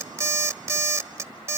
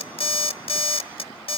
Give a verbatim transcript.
(no speech)